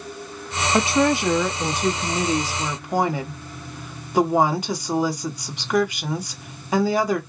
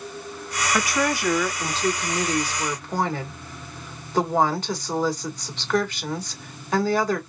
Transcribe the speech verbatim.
A treasurer and two committees were appointed, the one to solicit subscriptions and the other